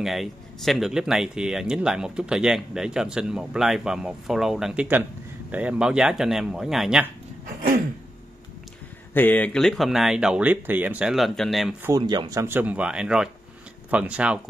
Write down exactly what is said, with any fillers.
Nghệ xem được clip này thì nhín lại một chút thời gian để cho em xin một like và một follow đăng ký kênh để em báo giá cho anh em mỗi ngày nha. Thì clip hôm nay đầu clip thì em sẽ lên cho anh em full dòng Samsung và Android. Phần sau